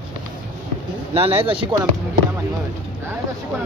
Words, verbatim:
Na anaweza shikwa na mtu mwingine ama ni wewe? Anaweza shikwa na